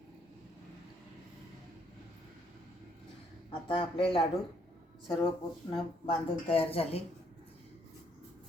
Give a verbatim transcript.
आता आपले लाडू सर्व पूर्ण बांधून तयार झाले.